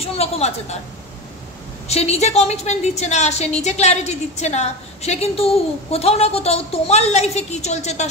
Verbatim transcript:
ভীষণ রকম আছে তার। সে নিজে কমিটমেন্ট দিচ্ছে না, সে নিজে ক্ল্যারিটি দিচ্ছে না, সে কিন্তু কোথাও না কোথাও তোমার লাইফে কি চলছে তা